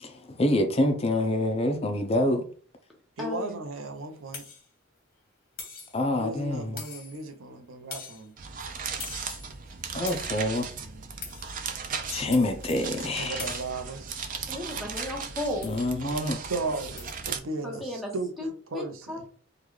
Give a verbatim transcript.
He get Timothy on here. It's gonna be dope. He oh, was on here at one point. Oh, damn. Not one of the music on it, but rap on. Okay. Timothy. He was a real fool. Mm-hmm. For being a stupid person.